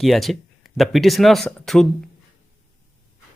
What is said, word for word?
কি আছে, the petitioners through